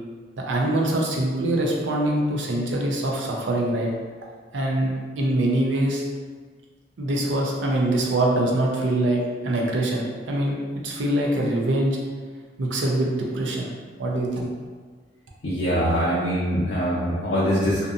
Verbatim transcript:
The animals are simply responding to centuries of suffering, right? And in many ways, this was, I mean, this war does not feel like an aggression. I mean, it's feel like a revenge mixed with depression. What do you think? Yeah, I mean, um, all this discussion